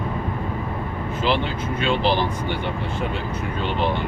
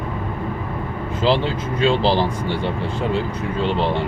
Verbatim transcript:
Şu anda üçüncü yol bağlantısındayız arkadaşlar ve üçüncü yolu bağlanıyor.